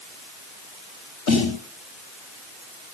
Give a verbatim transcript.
(no speech)